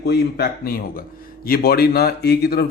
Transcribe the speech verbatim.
कोई इम्पैक्ट नहीं होगा। ये बॉडी ना ए की तरफ